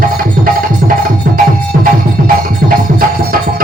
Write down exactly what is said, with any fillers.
(no speech)